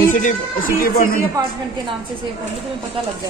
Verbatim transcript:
City city apartment के नाम से सेव कर लो, तुम्हें पता लग जाए।